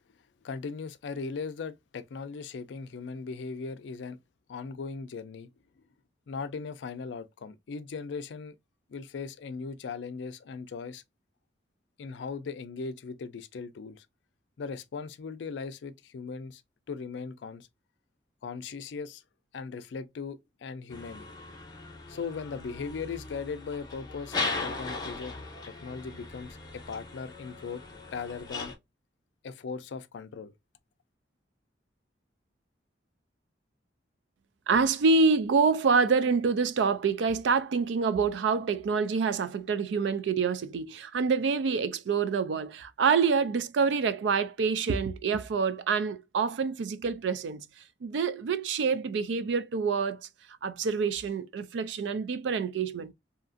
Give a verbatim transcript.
Continues, I realize that technology shaping human behavior is an ongoing journey, not in a final outcome. Each generation will face a new challenges and choice in how they engage with the digital tools. The responsibility lies with humans to remain cons- conscientious and reflective and humane. So, when the behavior is guided by a purpose rather than pressure, technology becomes a partner in growth rather than a force of control. As we go further into this topic, I start thinking about how technology has affected human curiosity and the way we explore the world. Earlier, discovery required patience, effort, and often physical presence, the, which shaped behavior towards observation, reflection, and deeper engagement.